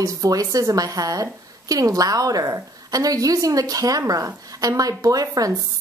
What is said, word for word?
these voices in my head getting louder, and they're using the camera, and my boyfriend's